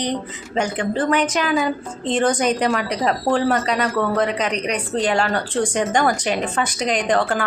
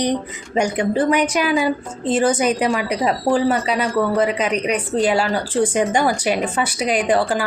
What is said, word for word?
Welcome to my channel. ఈరోజు అయితే మట్టుగా pool makhana గోంగూర curry recipe ఎలానో చూసేద్దాం వచ్చేయండి. ఫస్ట్గా అయితే ఒక